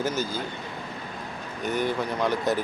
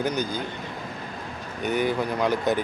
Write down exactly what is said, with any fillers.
இருந்துச்சு. இது கொஞ்சம் அழுக்காக